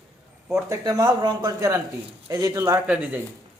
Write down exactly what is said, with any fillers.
প্রত্যেকটা মাল রং কস গ্যারান্টি। এই যে এটা হলো আরেকটা ডিজাইন,